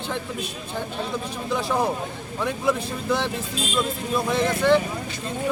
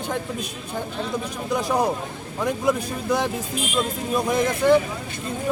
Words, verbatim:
সাহিত্য স্বাধীনতা বিশ্ববিদ্যালয় সহ অনেকগুলো বিশ্ববিদ্যালয়ে বিসি প্রভিসি নিয়োগ হয়ে গেছে।